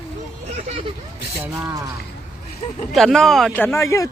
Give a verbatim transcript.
chả na chả no chả no yêu